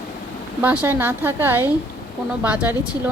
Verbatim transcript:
বাসায় না থাকায় কোনো বাজারই ছিল